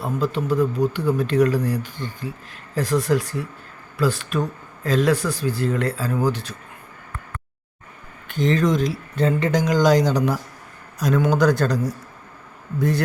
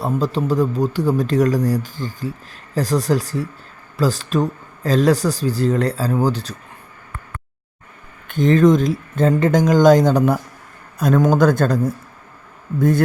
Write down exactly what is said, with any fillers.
അമ്പത്തൊമ്പത് ബൂത്ത് കമ്മിറ്റികളുടെ നേതൃത്വത്തിൽ S S L C, plus two, L S S വിജയികളെ അനുമോദിച്ചു. കീഴൂരിൽ രണ്ടിടങ്ങളിലായി നടന്ന അനുമോദന ചടങ്ങ് ബി ജെ